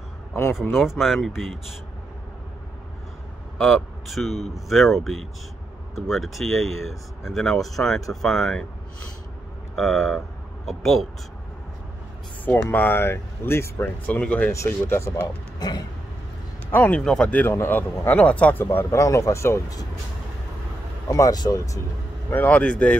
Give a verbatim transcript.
I went from North Miami Beach up to Vero Beach, where the T A is, and then I was trying to find uh, a boat for my leaf spring. So let me go ahead and show you what that's about. I don't even know if I did on the other one. I know I talked about it, but I don't know if I showed it to you. I might have showed it to you. Man, all these days